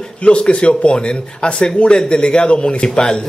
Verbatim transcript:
los que se oponen, asegura el delegado municipal.